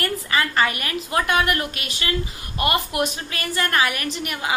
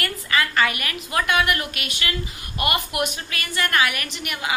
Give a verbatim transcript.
Plains and islands. What are the location of coastal plains and islands in